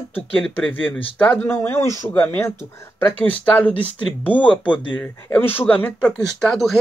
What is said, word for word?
enxugamento que ele prevê no Estado não é um enxugamento para que o Estado distribua poder, é um enxugamento para que o Estado